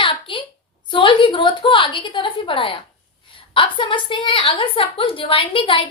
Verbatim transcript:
आपकी सोल की ग्रोथ को आगे की तरफ ही बढ़ाया। अब समझते हैं, अगर सब कुछ डिवाइनली गाइड